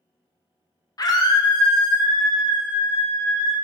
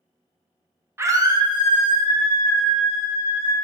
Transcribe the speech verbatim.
(no speech)